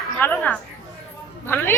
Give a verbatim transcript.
ভালো না ভালো